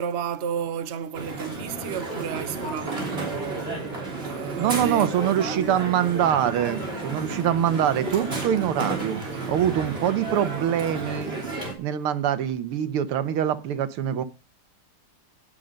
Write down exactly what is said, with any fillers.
trovato, diciamo, quelle tempistiche oppure hai esplorato? No, no, no, sono riuscito a mandare, sono riuscito a mandare tutto in orario. Ho avuto un po' di problemi nel mandare il video tramite l'applicazione con